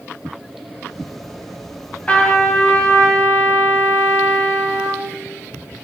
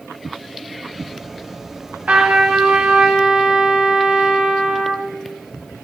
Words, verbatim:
(no speech)